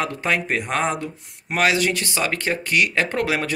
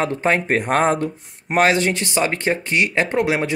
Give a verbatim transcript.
está enterrado, mas a gente sabe que aqui é problema de